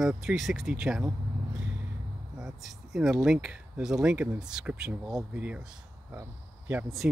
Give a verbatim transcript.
A three sixty channel. Uh, it's in the link. There's a link in the description of all the videos. Um, if you haven't seen